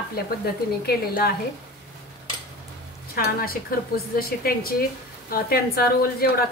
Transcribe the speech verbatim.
आपल्या पद्धतीने केलेलं आहे। छान असे खरपूस जसे त्यांची त्यांचा रोल जेवढा